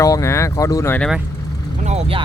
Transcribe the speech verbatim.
รองนะขอดูหน่อยได้ไหมมันออกยาก